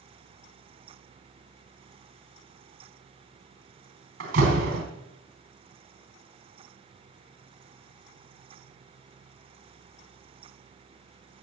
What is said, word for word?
(no speech)